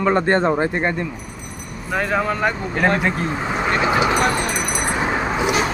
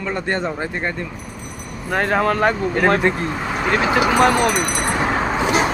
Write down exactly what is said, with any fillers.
নম্বরটা দেয়া যাও রাইতে গাই দিমু নাই রে আমার লাগবো এটা কি এটা ঘুমাইমু আমি